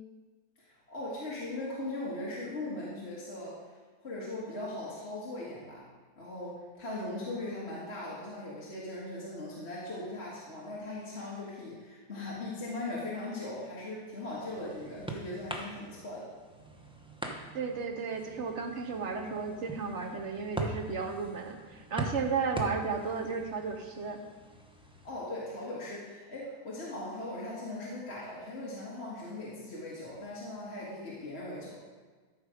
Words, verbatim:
哦，确实，因为空军我觉得是入门角色，或者说比较好操作一点吧。然后它的容错率还蛮大的，不像有一些真人角色可能存在救不下的情况，但是他一枪就可以麻痹监管者非常久，还是挺好救的。这个这个角色还是挺不错的。对对对，就是我刚开始玩的时候经常玩这个，因为就是比较入门。然后现在玩的比较多的就是调酒师。哦，对，调酒师，哎，我记得好像调酒师他技能是不是改了？他说以前的话只能给自己喂酒，但是现在他也可以给别人喂酒。